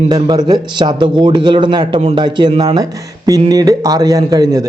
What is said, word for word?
Hindenburg ശതകോടികളുടെ നേട്ടമുണ്ടാക്കി എന്നാണ് പിന്നീട് അറിയാൻ കഴിഞ്ഞത്.